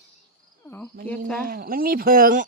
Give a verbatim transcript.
เก็บซะมันมีเพิง